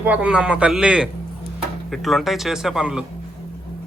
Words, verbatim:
పోతుందమ్మ తల్లి. ఇట్లుంటాయి చేసే పనులు.